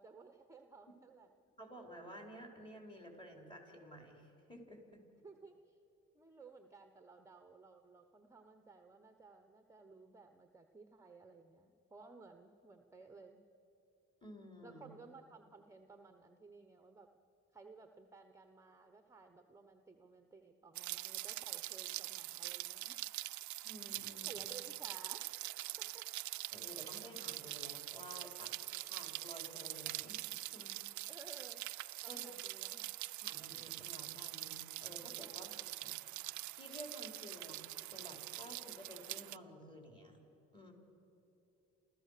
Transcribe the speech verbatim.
แต่ว่าประเทศเรานั่นแหละเขาบอกเลยว่าเนี้ยเนี่ยมี reference จากเชียงใหม่ ไม่รู้เหมือนกันแต่เราเดาเราเราค่อนข้างมั่นใจว่าน่าจะน่าจะรู้แบบมาจากที่ไทยอะไรอย่างเงี้ยเพราะว่าเหมือนเหมือนเป๊ะเลย อืแล้วคนก็มมาทำคอนเทนต์ประมาณนั้นที่นี่ไงว่าแบบใครที่แบบเป็นแฟนกันมาก็ถ่ายแบบโรแมนติกโรแมนติกออกมานั้นแล้วก็ใส่เพลงจากหนังอะไรอย่างเงี้ยอืมเห็นแล้วก็อิจฉาเออเดี๋ยวต้องไปหาดูแล้วว่าผ่านผ่านรอยเจอเลยอืมเออเออหาดูแล้วหาดูเป็นน้องกันเออถ้าเกิดว่าที่เรียกคนคืนเป็นแบบก็คือจะเป็นเรื่องตอนกลางคืนอย่างเงี้ยอืม